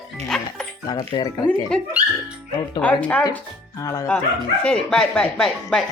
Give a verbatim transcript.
അകത്ത് കയറി കളിക്കാൻ ഔട്ട് പറഞ്ഞിട്ട് ആളകത്ത്. ശരി, ബൈ ബൈ ബൈ ബൈ.